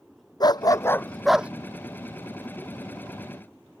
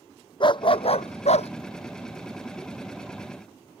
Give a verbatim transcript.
(no speech)